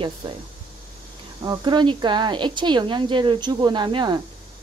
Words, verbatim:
였어요. 어, 그러니까 액체 영양제를 주고 나면